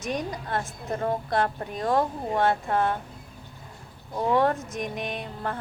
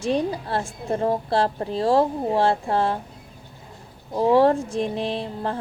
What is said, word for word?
जिन अस्त्रों का प्रयोग हुआ था और जिन्हें